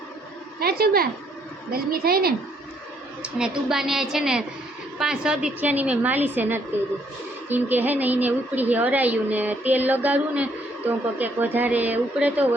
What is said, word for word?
હે ચુબા ગરમી થઈ ને ને તુબાને આ છે ને પાંચ છ દીથિયાની મેં માલિશે નથી કરી એમ કે હે ને એને ઉપડી હરાયું ને તેલ લગાડું ને તો કહું કે વધારે ઉપડે તો